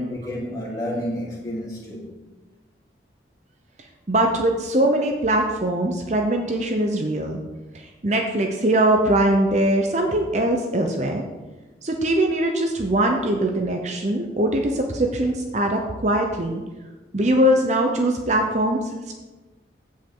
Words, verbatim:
became a learning experience too. But with so many platforms, fragmentation is real. Netflix here, Prime there, something else elsewhere. So T V needed just one cable connection. O T T subscriptions add up quietly. Viewers now choose platforms